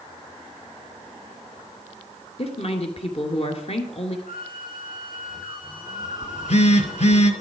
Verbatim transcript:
If-minded people who are frank only